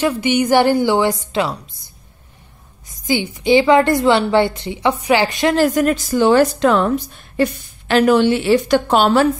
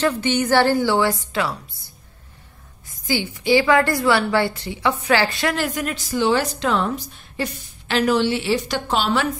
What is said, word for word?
of these are in lowest terms. See, A part is one by three. A fraction is in its lowest terms if and only if the common